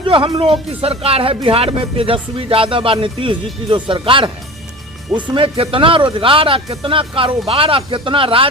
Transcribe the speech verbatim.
जो हम लोगों की सरकार है बिहार में, तेजस्वी यादव और नीतीश जी की जो सरकार है, उसमें कितना रोजगार आ, कितना कारोबार आ, कितना राज